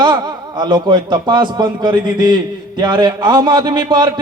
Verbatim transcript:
આ લોકોએ તપાસ બંધ કરી દીધી ત્યારે આમ આદમી પાર્ટી